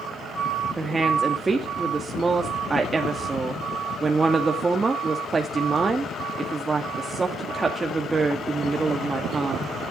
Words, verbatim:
her hands and feet were the smallest I ever saw. When one of the former was placed in mine, it was like the soft touch of a bird in the middle of my palm.